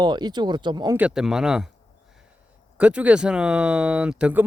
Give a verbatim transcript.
이쪽으로 좀 옮겼더만은 그쪽에서는 등급